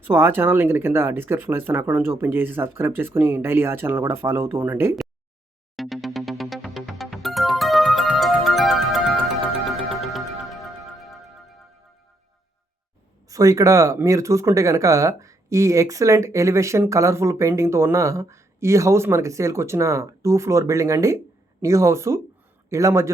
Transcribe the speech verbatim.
So ఆ channel link కింద డిస్క్రిప్షన్లో ఇస్తాను, అక్కడ నుంచి ఓపెన్ చేసి సబ్స్క్రైబ్ చేసుకుని డైలీ ఆ ఛానల్ కూడా ఫాలో అవుతూ ఉండండి. సో ఇక్కడ మీరు చూసుకుంటే కనుక ఈ ఎక్సలెంట్ ఎలివేషన్ కలర్ఫుల్ పెయింటింగ్తో ఉన్న ఈ హౌస్ మనకి సేల్కి వచ్చిన టూ ఫ్లోర్ బిల్డింగ్ అండి. న్యూ హౌస్ ఇళ్ల మధ్య